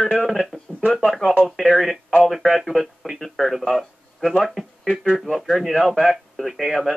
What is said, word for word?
afternoon, and good luck all the area, all the graduates we just heard about. Good luck in the future. We'll turn you now back to the K M S.